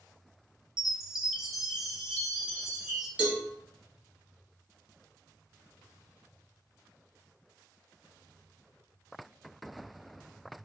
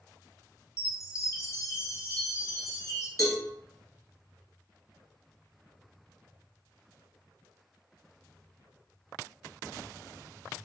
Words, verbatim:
(no speech)